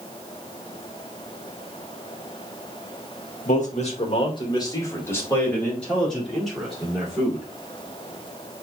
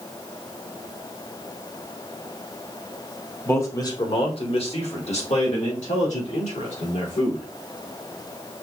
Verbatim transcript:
Both Miss Vermont and Miss Seaford displayed an intelligent interest in their food.